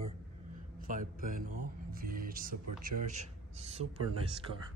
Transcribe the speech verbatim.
five panel V eight supercharged, super nice car.